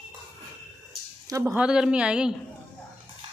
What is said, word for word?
अब बहुत गर्मी आ गई।